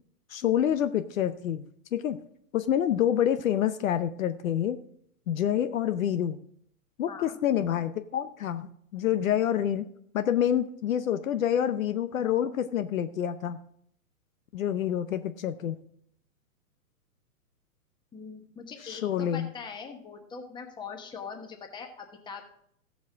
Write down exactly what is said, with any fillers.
शोले जो पिक्चर थी, ठीक है, उसमें ना दो बड़े फेमस कैरेक्टर थे, जय और वीरू। वो किसने निभाए थे, कौन था जो जय और वीरू, मतलब मेन ये सोच लो, जय और वीरू का रोल किसने प्ले किया था, जो हीरो थे पिक्चर के। हम्म, मुझे एक तो शोले। पता है, वो तो मैं फॉर श्योर मुझे पता है, अमिताभ